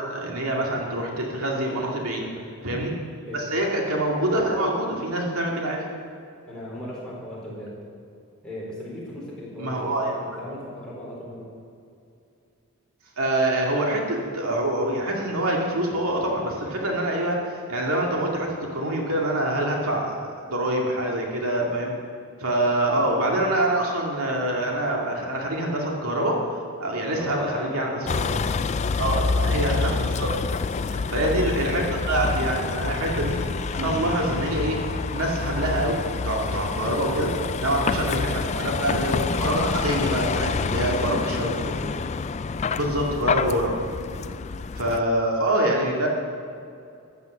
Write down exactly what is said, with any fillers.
ان هي مثلا تروح تغذي مناطق بعيده، فاهمني؟ بس هي كموجوده فهي موجوده، في ناس بتعمل كده عادي. انا اول مره اسمع الحوار ده بجد. إيه بس بتجيب فلوس كده ما كويس، هو يعني بتتعامل في الكهرباء على طول. آه هو حته هو يعني حته ان هو هيجيب فلوس، هو اه طبعا، بس الفكره ان انا ايوه يعني زي ما انت قلت حته القانوني وكده، ان انا هل هدفع ضرايب حاجه زي كده، فاهم؟ فا اه وبعدين انا انا اصلا آه، انا انا خريج هندسه كهرباء، آه، يعني لسه هبقى خريج يعني هندسه كهرباء. اه هي هندسه كهرباء، فهي دي الحته بتاعتي يعني. انا الحته دي انا ملاحظ ان هي ايه، الناس حملاها قوي بتاع بتاع الكهرباء وكده، انما مش عارف ايه انا بقى الكهرباء العاديه بقى يعني اللي هي كهرباء الشرب بالظبط كهرباء ورا. ف فاه يعني ده